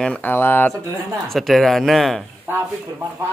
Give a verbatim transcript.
dengan alat sederhana, sederhana tapi bermanfaat.